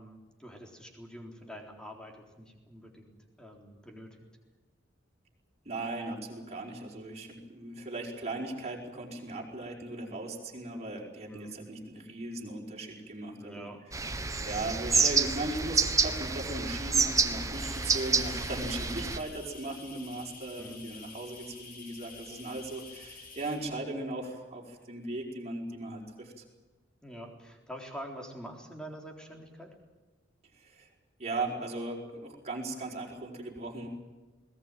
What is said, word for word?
du hättest das Studium für deine Arbeit jetzt nicht unbedingt ähm, benötigt? Nein, absolut gar nicht. Also ich, vielleicht Kleinigkeiten konnte ich mir ableiten oder rausziehen, aber die hätten jetzt halt nicht einen riesen Unterschied gemacht. Ja, ja, aber ich, ich meine, ich muss ich habe mich dafür entschieden, noch nicht gezogen, habe mich dafür entschieden, nicht weiterzumachen im Master, wieder nach Hause gezogen, wie gesagt. Das sind also eher Entscheidungen auf, auf dem Weg, die man, die man halt trifft. Ja. Darf ich fragen, was du machst in deiner Selbstständigkeit? Ja, also ganz, ganz einfach runtergebrochen.